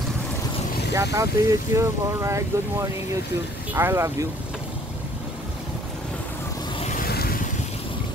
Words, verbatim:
Shout out to YouTube. Alright, good morning YouTube. I love you.